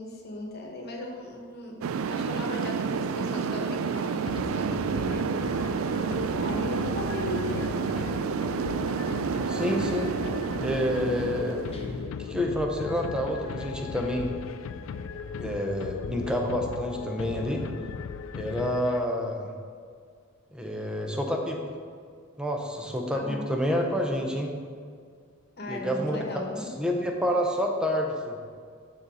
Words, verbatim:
sim, entendem, mas eu não, não acho que não vai ter as pessoas também. Sim, sim. É... O que, que eu ia falar pra você? Ah, tá, outra que a gente também é, brincava bastante também ali era é, soltar pipa. Nossa, soltar pipa também era com a gente, hein? Ah, é Pegava muito uma legal, molecada, né? ia parar só à tarde, só.